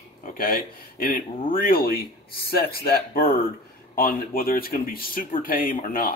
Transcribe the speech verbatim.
okay? And it really sets that bird on whether it's going to be super tame or not.